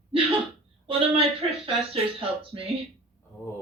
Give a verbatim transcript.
One of my professors helped me. Oh.